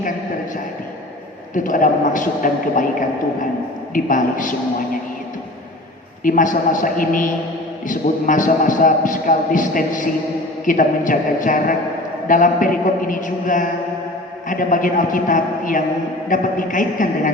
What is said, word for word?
yang terjadi. Tentu ada maksud dan kebaikan Tuhan di balik semuanya itu. Di masa-masa ini disebut masa-masa physical distancing, kita menjaga jarak. Dalam perikop ini juga ada bagian Alkitab yang dapat dikaitkan dengan